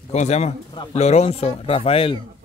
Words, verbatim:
¿Cómo se llama? Loronzo, Rafael.